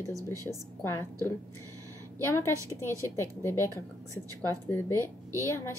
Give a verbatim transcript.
das Bruxas quatro. E é uma caixa que tem a T-Tech D B, a K cento e quatro D B e a